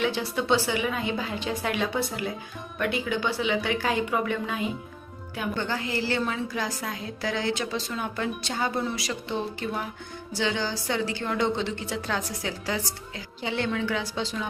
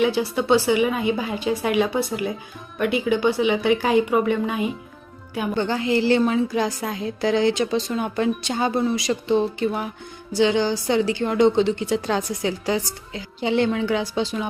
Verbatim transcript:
जास्त पसरलं नाही, बाहेरच्या साईडला पसरलंय, पण इकडे पसरलं तरी काही प्रॉब्लेम नाही. त्यामुळे बघा हे लेमन ग्रास आहे, तर ह्याच्यापासून आपण चहा बनवू शकतो किंवा जर सर्दी किंवा डोकंदुखीचा त्रास असेल तर या लेमन ग्रासपासून